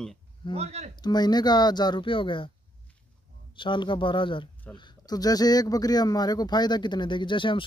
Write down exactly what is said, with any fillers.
महीने का हजार रुपये हो गया, साल का बारह हजार। तो जैसे एक बकरी हमारे को फायदा कितने देगी? जैसे हम